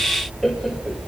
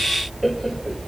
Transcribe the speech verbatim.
(no speech)